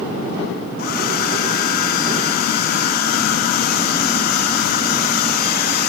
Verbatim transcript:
(no speech)